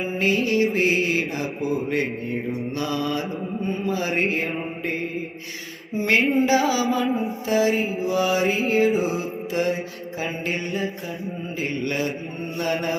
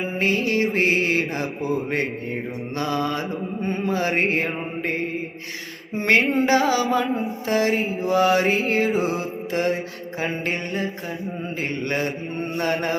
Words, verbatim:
കണ്ണീർ വീണ പോലെ ഇരുന്നാലും അറിയണ്ടേ മിണ്ടാമൺ തരി വാരിയെടുത്ത് കണ്ടില്ല കണ്ടില്ല